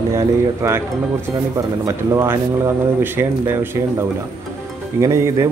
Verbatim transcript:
ഞാൻ ഈ ട്രാക്ടറിനെ കുറിച്ചിട്ടാണ് ഈ പറഞ്ഞത്. മറ്റുള്ള വാഹനങ്ങൾ അങ്ങനെ വിഷയം വിഷയം ഉണ്ടാവില്ല. ഇങ്ങനെ ഇതേ